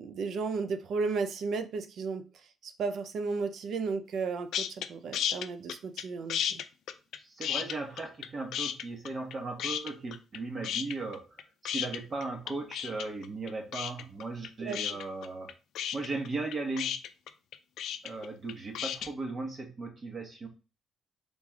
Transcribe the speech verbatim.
des gens ont des problèmes à s'y mettre parce qu'ils ont ils sont pas forcément motivés, donc heu, un coach, ça pourrait permettre de se motiver en effet. C'est vrai, j'ai un frère qui fait un peu, qui essaie d'en faire un peu, qui lui m'a dit euh, s'il n'avait pas un coach, euh, il n'irait pas. Moi, j'ai, ouais. euh, moi j'aime bien y aller, euh, donc j'ai pas trop besoin de cette motivation.